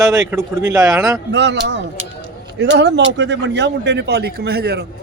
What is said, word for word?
ਲੱਗਦਾ ਖੜੂ ਖੜੂ ਵੀ ਲਾਇਆ ਹਨਾ ਨਾ ਨਾ ਇਹਦਾ ਹਲੇ ਮੌਕੇ ਤੇ ਬਣਿਆ ਮੁੰਡੇ ਨੇ ਪਾ ਲਈ ਇੱਕ ਮੈਂ ਹਜ਼ਾਰ